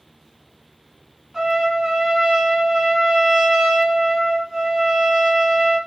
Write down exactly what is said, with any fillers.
(no speech)